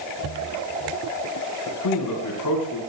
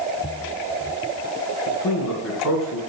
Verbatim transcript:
Please look reproachful.